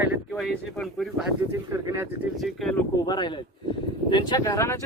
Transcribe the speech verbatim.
किंवा हे जे बनपुरी हद्दीतील करगणी हद्दीतील जे काही लोक उभा राहिले आहेत त्यांच्या घराण्याचे